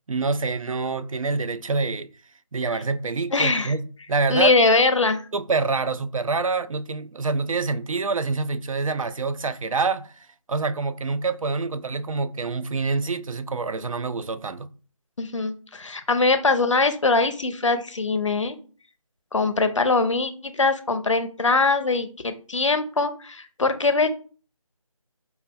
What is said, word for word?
No sé, no tiene el derecho de de llamarse película, entonces, la Ni verdad, de verla. súper raro, súper rara, no tiene, o sea, no tiene sentido, la ciencia ficción es demasiado exagerada, o sea, como que nunca pueden encontrarle como que un fin en sí, entonces, como por eso no me gustó tanto. Ujú. A mí me pasó una vez, pero ahí sí fui al cine. Compré palomitas, compré entradas, dediqué tiempo, porque ve